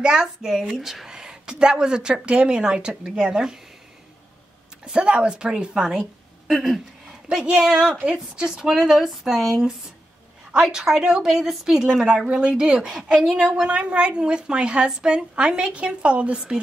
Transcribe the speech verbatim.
gas gauge. That was a trip Tammy and I took together. So that was pretty funny. But yeah, it's just one of those things. I try to obey the speed limit, I really do. And you know, when I'm riding with my husband, I make him follow the speed limit.